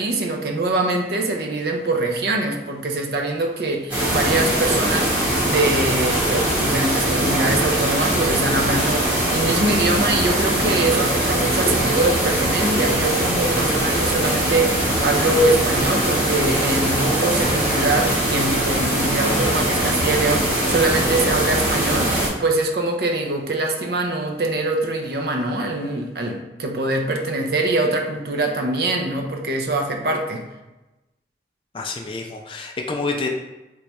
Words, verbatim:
sino que nuevamente se dividen por regiones, porque se está viendo que varias personas de diferentes comunidades autónomas pues están hablando el mismo idioma, y yo creo que eso afecta mucho al sentido de pertenencia. Yo como persona no solamente hablo español, porque en muchos en comunidad y en mi comunidad autónoma que es Castilla y León solamente se habla español, pues es como que digo, qué lástima no tener otro idioma, ¿no? Al, al que poder pertenecer, y a otra cultura también, ¿no? Porque eso hace parte. Así mismo. Es como que te,